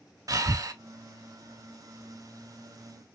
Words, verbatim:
(no speech)